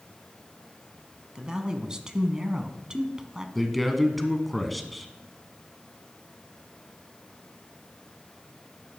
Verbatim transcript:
The valley was too narrow, too flat. They gathered to a crisis.